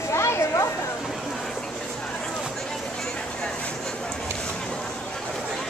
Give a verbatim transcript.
Yeah, you're welcome.